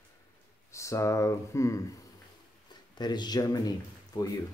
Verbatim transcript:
So, hmm, that is Germany for you.